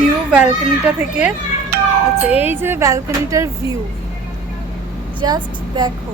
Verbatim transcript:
View ব্যালকনিটা থেকে। আচ্ছা এই যে ব্যালকনিটার ভিউ জাস্ট দেখো।